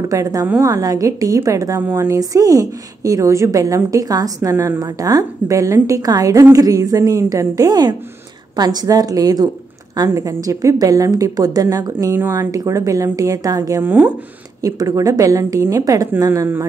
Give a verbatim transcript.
పెడదాము అలాగే టీ పెడదాము అనేసి ఈరోజు బెల్లం టీ కాస్తున్నాను అనమాట. బెల్లం టీ కాయడానికి రీజన్ ఏంటంటే పంచదార లేదు, అందుకని చెప్పి బెల్లం టీ పొద్దున్న నేను ఆంటీ కూడా బెల్లం టీయే తాగాము. ఇప్పుడు కూడా బెల్లం టీనే పెడుతున్నాను అనమాట.